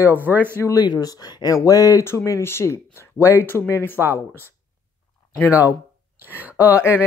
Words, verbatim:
There are very few leaders and way too many sheep, way too many followers, you know. Uh, and